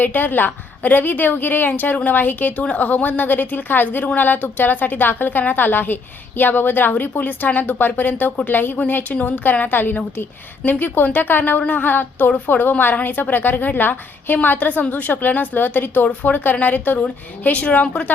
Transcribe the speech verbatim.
पेटरला रवी देवगिरे यांच्या रुग्णवाहिकेतून अहमदनगर येथील खासगी रुग्णालयात उपचारासाठी दाखल करण्यात आला आहे। याबाबत राहुरी पोलीस ठाण्यात दुपारपर्यंत कुठल्याही गुन्ह्याची नोंद करण्यात आली नव्हती। नेमकी कोणत्या कारणावरून हा तोडफोड व मारहाणीचा प्रकार घडला हे मात्र समजू शकलं नसलं तरी तोडफोड करणारे तरुण हे श्रीरामपूर